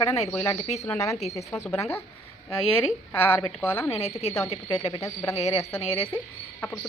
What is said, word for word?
ఎక్కడైనా ఇదిగో ఇలాంటి పీసులు ఉన్నా కానీ తీసేసుకొని శుభ్రంగా ఏరి ఆరబెట్టుకోవాలా. నేనైతే తీద్దామని చెప్పి ప్లేట్లో పెట్టాను. శుభ్రంగా ఏరేస్తాను. ఏరేసి అప్పుడు